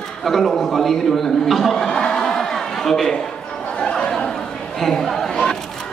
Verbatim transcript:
แล้วก็ลงสตอรี่ให้ดูนั่นแหละไม่มีโอเค